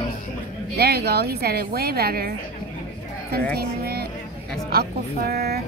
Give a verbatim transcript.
There you go. He said it way better. Containment. Aquifer.